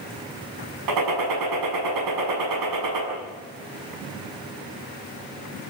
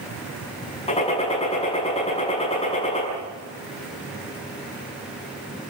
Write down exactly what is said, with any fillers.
(no speech)